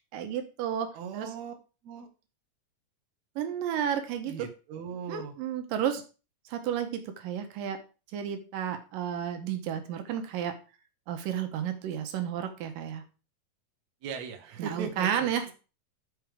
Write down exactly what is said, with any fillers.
Kayak gitu. Terus Oh. Bener, kayak gitu. Gitu. Mhm, terus satu lagi tuh, Kak, ya, kayak cerita, eee, di Jawa Timur kan kayak, eee, viral banget tuh ya, Sound Horeg ya, Kak, ya. Iya iya. Tahu kan ya?